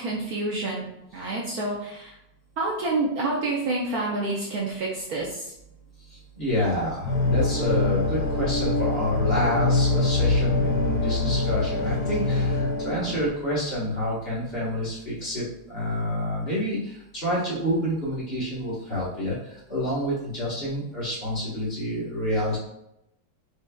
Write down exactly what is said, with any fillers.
confusion, right? So how can how do you think families can fix this? Yeah, that's a good question for our last uh, session in this discussion. I think to answer your question, how can families fix it? Uh, maybe try to open communication will help, yeah, along with adjusting responsibility reality.